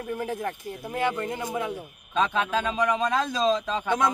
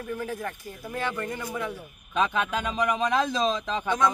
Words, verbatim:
Payment જ રાખીએ. તમે આ ભાઈનો નંબર આલ દો. ખાતા નંબર અમને આલ દો તો